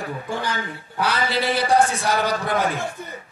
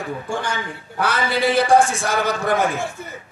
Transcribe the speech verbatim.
कोण आणली आणली नाही येत असते सारवत प्रमाणे